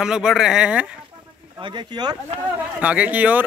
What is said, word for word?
हम लोग बढ़ रहे हैं आगे की ओर आगे की ओर